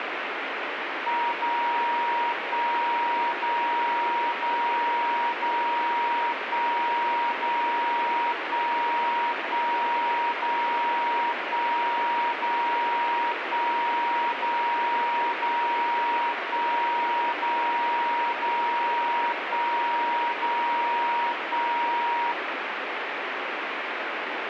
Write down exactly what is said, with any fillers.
(no speech)